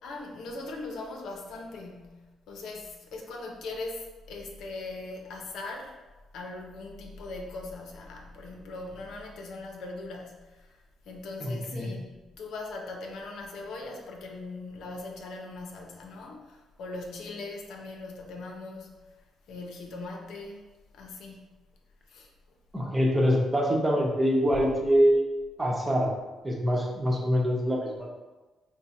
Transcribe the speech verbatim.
Ah, nosotros lo usamos bastante. O sea, es, es cuando quieres este, asar algún tipo de cosa. O sea, por ejemplo, normalmente son las verduras. Entonces, Ok. si tú vas a tatemar unas cebollas porque la vas a echar en una salsa, ¿no? O los chiles también los tatemamos, el jitomate, así. Ok, pero es básicamente igual que asar, es más, más o menos la misma.